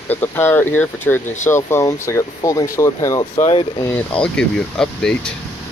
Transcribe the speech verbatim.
Got the power out here for charging cell phones. I got the folding solar panel outside, and I'll give you an update